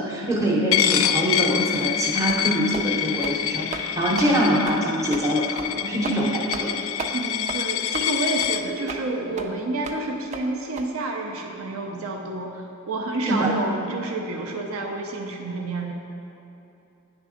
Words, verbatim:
又可以被理解成一个楼层的其他科比组的中国留学生，然后这样的话咱们结交了朋友，是这种感觉。嗯，对，其实我也觉得，就是我们应该都是偏线下认识朋友比较多，我很少有就是比如说在微信群里面